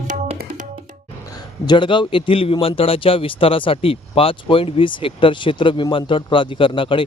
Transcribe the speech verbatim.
जळगाव येथील विमानतळाच्या विस्तारासाठी पाच पॉईंट वीस हेक्टर क्षेत्र विमानतळ प्राधिकरणाकडे